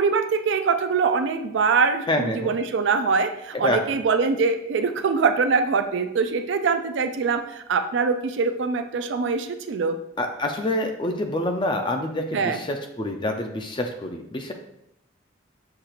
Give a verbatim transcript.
পরিবার থেকে এই কথাগুলো অনেকবার হ্যাঁ, হ্যাঁ, হ্যাঁ। জীবনে শোনা হয়। এটা অনেকেই বলেন যে এরকম ঘটনা ঘটে। তো সেটাই জানতে চাইছিলাম আপনারও কি সেরকম একটা সময় এসেছিল? আ আসলে ওই যে বললাম না, আমি যাকে হ্যাঁ, বিশ্বাস করি, যাদের বিশ্বাস করি, বিশ্বাস